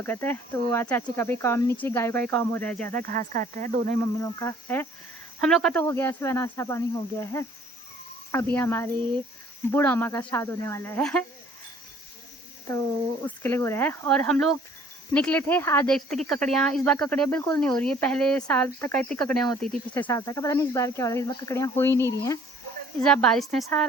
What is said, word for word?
स्वागत है। तो आज चाची का भी काम नीचे गाय का ही काम हो रहा है, ज़्यादा घास काट रहे हैं, दोनों ही मम्मी लोग का है। हम लोग का तो हो गया, सुबह नाश्ता पानी हो गया है। अभी हमारे बूढ़ा माँ का श्राद्ध होने वाला है तो उसके लिए हो रहा है। और हम लोग निकले थे, आज देखते कि ककड़ियाँ, इस बार ककड़ियाँ बिल्कुल नहीं हो रही है। पहले साल तक इतनी ककड़ियाँ होती थी, पिछले साल तक, पता नहीं इस बार क्या हो रहा है, इस बार ककड़ियाँ हो ही नहीं रही हैं। इस बार बारिश ने सारा